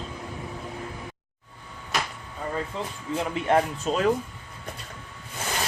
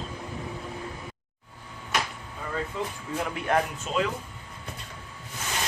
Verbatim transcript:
Alright folks, we're going to be adding soil.